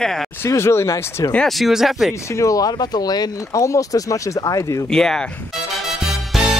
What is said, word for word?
Yeah, she was really nice too. Yeah, she was epic. She, she knew a lot about the land, almost as much as I do. Yeah.